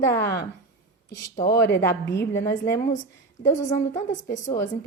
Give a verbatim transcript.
da história, da Bíblia, nós lemos Deus usando tantas pessoas,